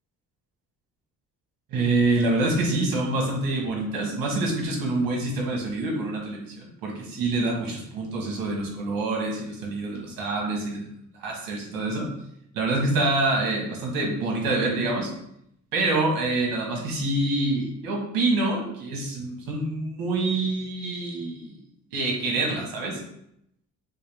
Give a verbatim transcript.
Eh, la verdad es que sí, son bastante bonitas, más si lo escuchas con un buen sistema de sonido y con una televisión, porque sí le da muchos puntos eso de los colores y los sonidos de los sables y de los blasters y todo eso. La verdad es que está eh, bastante bonita de ver, digamos, pero eh, nada más que sí, yo opino que es, son muy... eh, quererlas, ¿sabes?